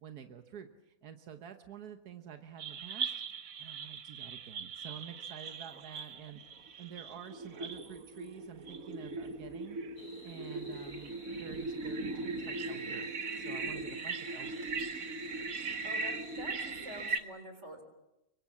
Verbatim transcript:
when they go through. And so that's one of the things I've had in the past, and I want to do that again. So I'm excited about that. And and there are some other fruit trees I'm thinking of, of getting, and um, various berry trees like elder. So I want to get a bunch of elder. Oh, that, that just sounds wonderful.